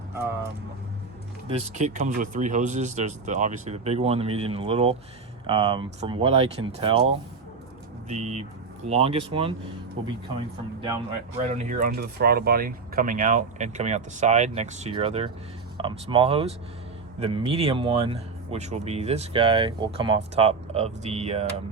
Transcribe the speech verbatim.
Um, this kit comes with three hoses. There's the obviously the big one, the medium, and the little. Um, from what I can tell, the longest one will be coming from down right, right under here under the throttle body, coming out and coming out the side next to your other um, small hose. The medium one, which will be this guy, will come off top of the um,